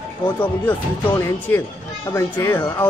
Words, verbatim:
国中六十周年庆，他们结合奥